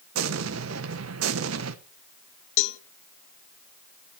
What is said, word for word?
(no speech)